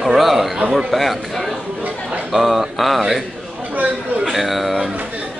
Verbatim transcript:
Alright, and we're back. Uh, I am